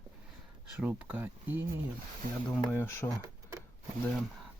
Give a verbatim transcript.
шрубка. І я думаю, що буде